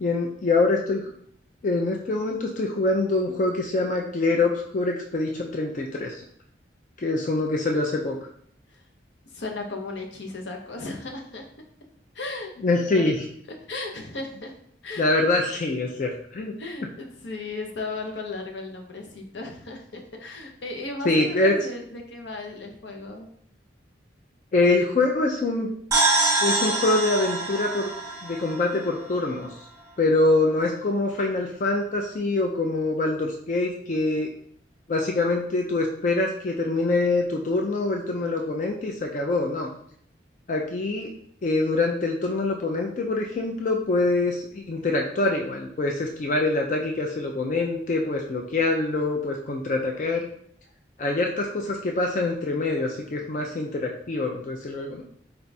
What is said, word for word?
Y, en, y ahora estoy, en este momento estoy jugando un juego que se llama Clair Obscur Expedition treinta y tres, que es uno que salió hace poco. Suena como un hechizo esa cosa. Eh, Sí, la verdad sí, es cierto. Sí, estaba algo largo el nombrecito. Y, y más o Sí, menos es, de, de qué va el, el juego. el juego es un, es un juego de aventura por- de combate por turnos, pero no es como Final Fantasy o como Baldur's Gate, que básicamente tú esperas que termine tu turno o el turno del oponente y se acabó, no. Aquí, eh, durante el turno del oponente, por ejemplo, puedes interactuar igual. Puedes esquivar el ataque que hace el oponente, puedes bloquearlo, puedes contraatacar. Hay hartas cosas que pasan entre medio, así que es más interactivo, por decirlo de alguna manera.